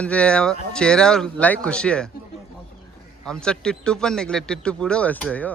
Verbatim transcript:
म्हणजे चेहऱ्यावर लाईक खुशी आहे. आमचा टिट्टू पण निघले, टिट्टू पुढे बसलोय हो.